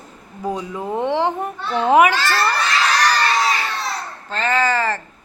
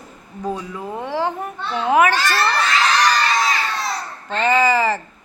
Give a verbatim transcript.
બોલો હું કોણ છું? પગ.